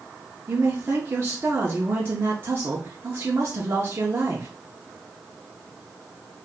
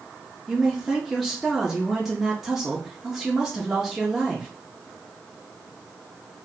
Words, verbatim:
You may thank your stars you weren't in that tussle, else you must have lost your life.